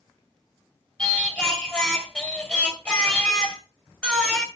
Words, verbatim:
(no speech)